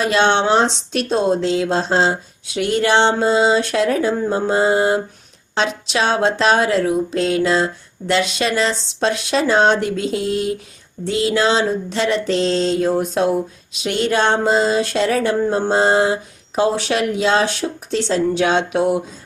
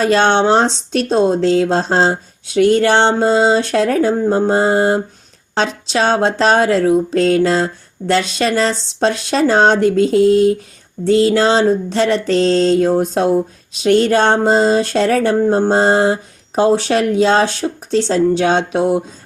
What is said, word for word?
यामास्थितो देवः श्रीराम शरणं मम। अर्चावताररूपेण दर्शनस्पर्शनादिभिः दीनानुद्धरते योऽसौ श्रीराम शरणं मम। कौशल्याशुक्तिसञ्जातो